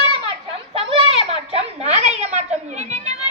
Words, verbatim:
மாற்றம், சமுதாய மாற்றம், நாகரிக மாற்றம்